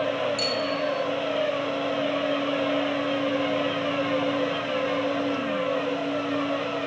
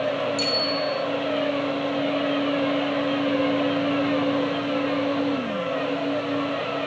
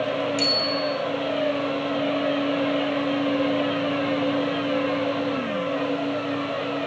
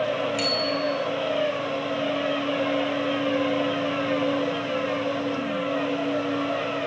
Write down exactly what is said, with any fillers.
(no speech)